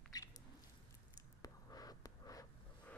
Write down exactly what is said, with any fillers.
Puff, puff, puff.